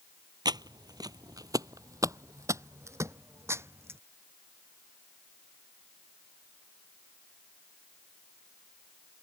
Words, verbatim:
(no speech)